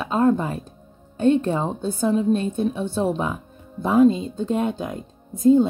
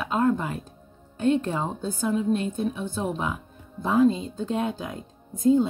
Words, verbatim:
Arbite, Agal the son of Nathan of Zobah, Bani the Gadite, Zela